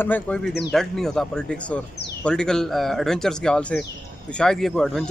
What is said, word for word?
में कोई भी दिन डर नहीं होता पॉलिटिक्स और पॉलिटिकल एडवेंचर्स के हाल से, तो शायद ये कोई एडवेंचर